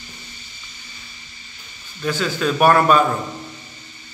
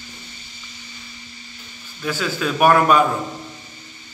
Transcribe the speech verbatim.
This is the bottom bathroom.